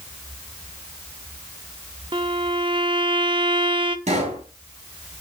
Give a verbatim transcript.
(no speech)